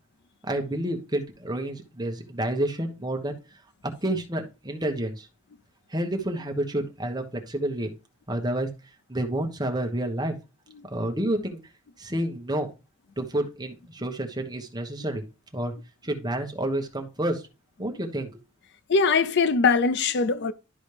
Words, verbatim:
I believe guilt ruins dis- digestion more than occasional indulgence. Healthy food habits should allow flexibility, otherwise, they won't survive real life. Uh, do you think saying no to food in social setting is necessary, or should balance always come first? What do you think? Yeah, I feel balance should al-